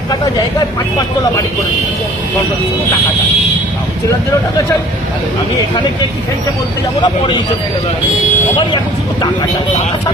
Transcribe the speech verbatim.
টাকা জায়গায় পাঁচ পাঁচতলা বাড়ি করে দিচ্ছে, শুধু টাকা চাই, কাউন্সিলরদেরও টাকা চাই। আমি এখানে কে কি খেলছে বলতে যাবো না, পরে হিসেবে সবারই এখন শুধু টাকা চাই।